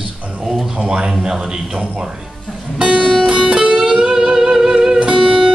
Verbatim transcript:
An old Hawaiian melody, Don't Worry.